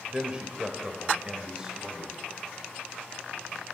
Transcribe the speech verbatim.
Then the future can be